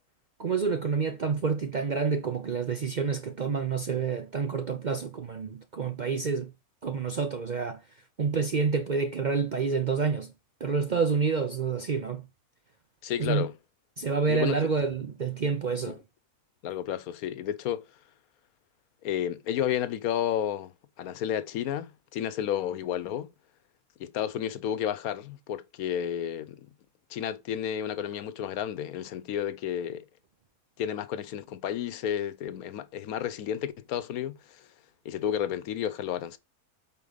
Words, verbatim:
Como es una economía tan fuerte y tan grande, como que las decisiones que toman no se ve tan corto plazo como en, como en países como nosotros. O sea, un presidente puede quebrar el país en dos años, pero los Estados Unidos no es así, ¿no? Sí, Es un- claro. Se va a Y ver a lo bueno, largo del, del tiempo eso. largo plazo, sí. Y de hecho, eh, ellos habían aplicado aranceles a China, China se los igualó y Estados Unidos se tuvo que bajar porque China tiene una economía mucho más grande, en el sentido de que tiene más conexiones con países, es más, es más resiliente que Estados Unidos y se tuvo que arrepentir y bajar los aranceles.